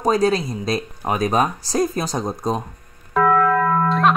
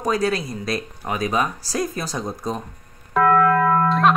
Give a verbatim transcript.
pwede ring hindi. O, diba? Safe yung sagot ko.